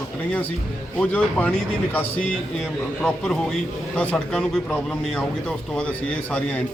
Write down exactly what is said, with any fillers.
ਰਹੀਆਂ ਸੀ ਉਹ ਜਦੋਂ ਪਾਣੀ ਦੀ ਨਿਕਾਸੀ ਪ੍ਰੋਪਰ ਹੋ ਗਈ ਤਾਂ ਸੜਕਾਂ ਨੂੰ ਕੋਈ ਪ੍ਰੋਬਲਮ ਨਹੀਂ ਆਊਗੀ ਤਾਂ ਉਸ ਤੋਂ ਬਾਅਦ ਅਸੀਂ ਇਹ ਸਾਰੀਆਂ